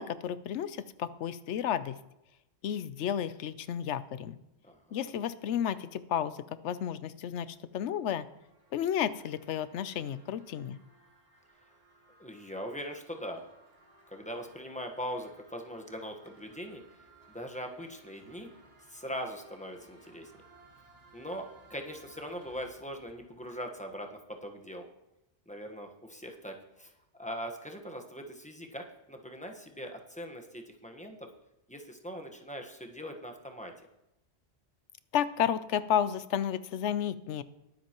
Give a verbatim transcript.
которые приносят спокойствие и радость, и сделай их личным якорем. Если воспринимать эти паузы как возможность узнать что-то новое, поменяется ли твое отношение к рутине? Я уверен, что да. Когда воспринимаю паузы как возможность для новых наблюдений, даже обычные дни сразу становятся интереснее. Но, конечно, все равно бывает сложно не погружаться обратно в поток дел. Наверное, у всех так. А скажи, пожалуйста, в этой связи, как напоминать себе о ценности этих моментов, если снова начинаешь все делать на автомате? Так короткая пауза становится заметнее